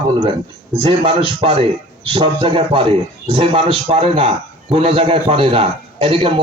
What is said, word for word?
বলবেন। যে মানুষ পারে সব জায়গায় পারে, যে মানুষ পারে না কোনো জায়গায় পারে না, এদিকে